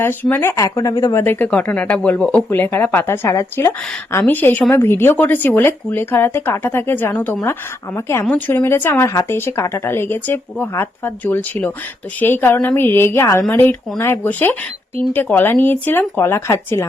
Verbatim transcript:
মানে এখন আমি তোমাদেরকে ঘটনাটা বলবো। ও কুলেখাড়া পাতা ছাড়াচ্ছিল, আমি সেই সময় ভিডিও করেছি বলে, কুলেখাড়াতে কাঁটা থাকে জানো তোমরা, আমাকে এমন ছুঁড়ে মেরেছে আমার হাতে এসে কাঁটাটা লেগেছে, পুরো হাত ফাত জ্বলছিল। তো সেই কারণে আমি রেগে আলমারির কোনায় বসে তিনটে কলা নিয়েছিলাম, কলা খাচ্ছিলাম।